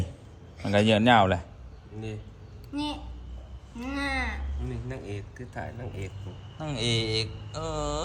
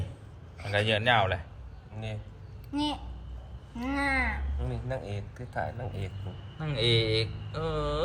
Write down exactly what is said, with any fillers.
อะไรเยอะเน่าเลยนี่นี่น่านี่นางเอกคือถ่ายนางเอกนางเอกเออ